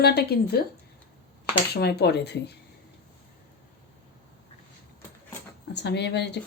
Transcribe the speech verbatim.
মশলাটা কিন্তু সবসময় পরে ধুই। আচ্ছা, আমি এবার এটা